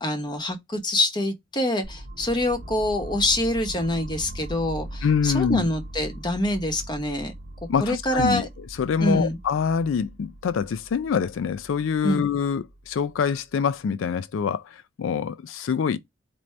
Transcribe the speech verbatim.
あの、発掘していて、それをこう教えるじゃないですけど、うーそうなん。のってダメですかね？こま、これから確かにそれもうん。あり、ただ実際にはですね、そういうん。う紹介してますみたいな人は、もうすごい